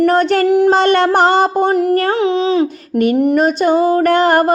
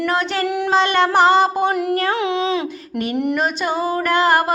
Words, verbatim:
ఎన్నో జన్మల మా పుణ్యం నిన్ను చూడవ